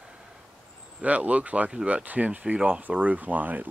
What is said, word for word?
That looks like it's about ten feet off the roof line. It